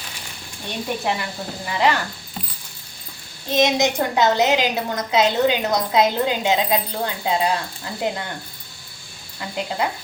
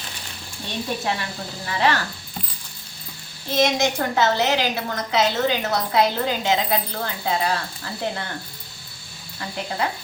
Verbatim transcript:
ఏం తెచ్చాను అనుకుంటున్నారా? ఏం తెచ్చుంటావులే, రెండు మునక్కాయలు, రెండు వంకాయలు, రెండు ఎర్రగడ్డలు అంటారా? అంతేనా? అంతే కదా.